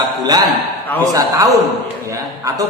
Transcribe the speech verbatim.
bulan, tahu. Bisa tahun, ya, atau